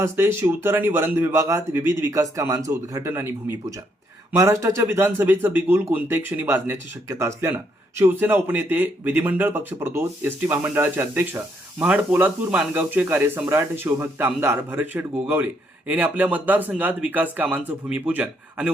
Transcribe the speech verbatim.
हस्ते शिवतर आणि वरंध विभागात विविध विकास कामांचं उद्घाटन आणि भूमिपूजन. महाराष्ट्राच्या विधानसभेचं बिगुल कोणत्याही क्षणी वाजण्याची शक्यता असल्यानं शिवसेना उपनेते, विधिमंडळ पक्षप्रतोद, एसटी महामंडळाचे अध्यक्ष, महाड पोलादपूर मानगावचे कार्यसम्राट शिवभक्त आमदार भरतशेठ गोगावले यांनी आपल्या मतदारसंघात विकास कामांचं भूमिपूजन आणि